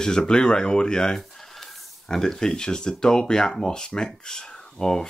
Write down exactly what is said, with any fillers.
This is a Blu-ray audio and it features the Dolby Atmos mix of